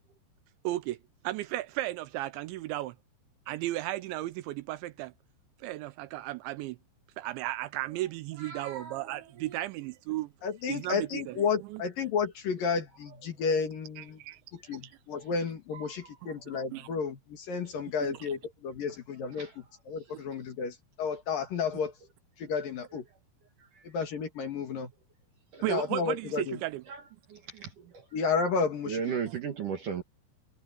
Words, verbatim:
Okay. I mean, fair, fair enough, I can give you that one. And they were hiding and waiting for the perfect time. Fair enough. I can. I, I mean, I mean, I, I can maybe give you that one, but uh, the timing is too. I think. I think sense. what I think what triggered the Jigen cooking was when Momoshiki came to like, bro, we sent some guys here a couple of years ago. You have not cooked. What the fuck is wrong with these guys? That was, that, I think that's what triggered him. Like, oh, maybe I should make my move now. Wait, what, what, what did you say triggered him? The arrival of Momoshiki. Yeah, no, it's taking too much time.